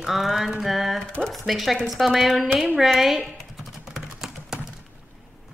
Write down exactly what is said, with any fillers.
on the, whoops, make sure I can spell my own name right.